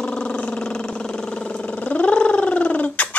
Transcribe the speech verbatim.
(no speech)